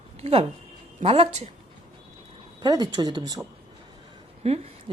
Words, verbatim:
কী খাবে? ভালো লাগছে? ফেলে দিচ্ছ যে তুমি সব। হুম